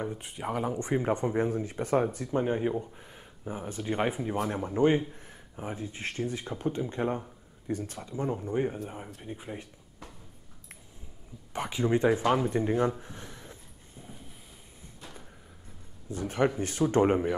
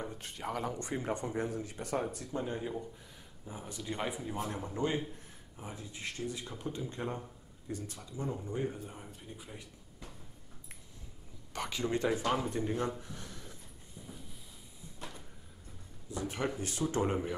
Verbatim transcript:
jetzt jahrelang aufheben, davon werden sie nicht besser. Das sieht man ja hier auch. Ja, also die Reifen, die waren ja mal neu. Ja, die, die stehen sich kaputt im Keller. Die sind zwar immer noch neu, also jetzt bin ich vielleicht ein paar Kilometer gefahren mit den Dingern. Sind halt nicht so dolle mehr.